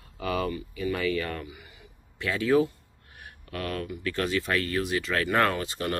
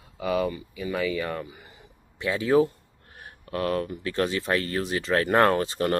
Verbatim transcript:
um, in my um, patio, um, because if I use it right now, it's gonna